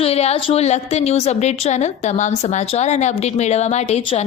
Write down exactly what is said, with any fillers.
જોઈ રહ્યા છો લખત ન્યૂઝ અપડેટ ચેનલ. તમામ સમાચાર અને અપડેટ મેળવવા માટે ચેનલ